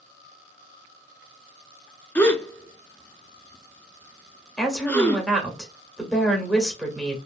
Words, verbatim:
As Herman went out, the Baron whispered me